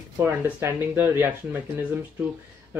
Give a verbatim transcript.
for understanding the reaction mechanisms to